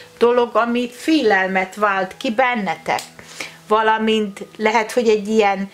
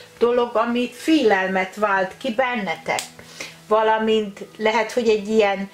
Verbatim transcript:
dolog, ami félelmet vált ki bennetek. Valamint lehet, hogy egy ilyen